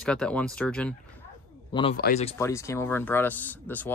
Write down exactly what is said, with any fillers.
Got that one sturgeon. One of Isaac's buddies came over and brought us this water.